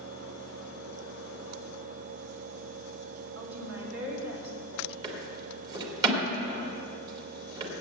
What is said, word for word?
I'll do my very best.